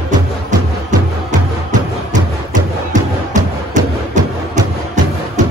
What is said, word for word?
(no speech)